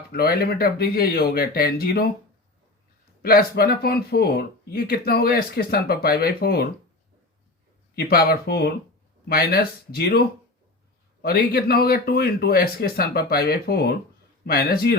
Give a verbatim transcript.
Lower limit आप दीजिए, ये हो गया ten zero plus one upon four, ये कितना हो गया इसके स्थान पर पाई बाई फोर की पावर फोर माइनस जीरो, और ये कितना हो गया टू इंटू एक्स के स्थान पर pi by four minus zero.